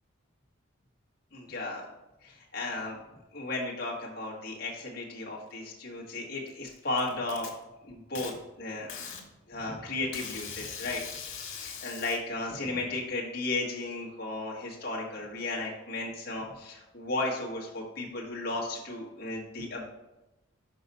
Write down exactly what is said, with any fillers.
Yeah. Uh, when we talk about the accessibility of these tools, it, it sparked uh, both uh, uh, creative uses, right? Uh, like uh, cinematic uh, de-aging or historical reenactments, uh, voiceovers for people who lost to uh, the